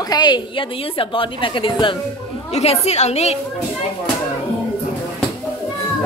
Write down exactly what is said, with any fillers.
Okay, you have to use your body mechanism. You can sit on it.